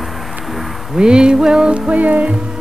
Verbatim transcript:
We will create